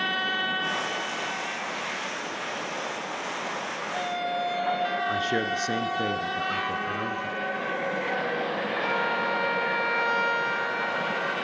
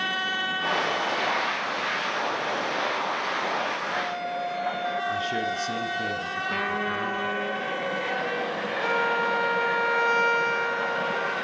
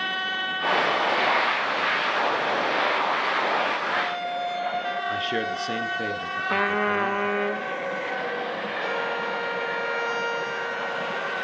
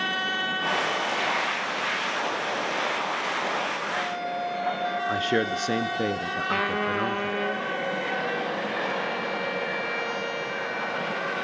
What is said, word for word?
I shared the same fate with the uncle and uncle.